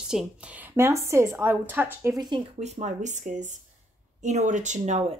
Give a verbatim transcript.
Mouse says, I will touch everything with my whiskers in order to know it.